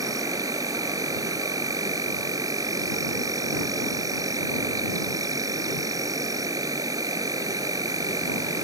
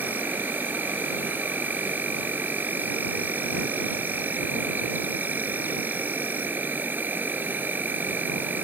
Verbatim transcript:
(no speech)